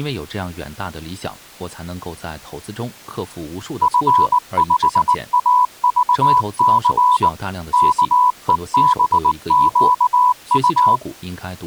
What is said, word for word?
因为有这样远大的理想，我才能够在投资中克服无数的挫折而一直向前。成为投资高手需要大量的学习，很多新手都有一个疑惑：学习炒股应该读